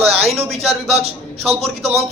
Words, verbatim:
আইন ও বিচার বিভাগ সম্পর্কিত